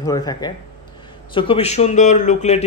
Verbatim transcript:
ধরে থাকে। সো খুবই সুন্দর লুকলেট